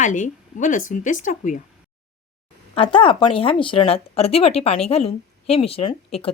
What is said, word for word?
आले व लसूण पेस्ट टाकूया। आता आपण ह्या मिश्रणात अर्धी वाटी पाणी घालून हे मिश्रण एकत्र